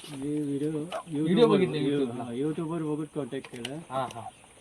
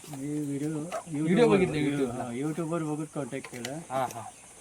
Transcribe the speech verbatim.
Video video बघितले युट्यूबवर बघत कॉन्टॅक्ट केला. हां हां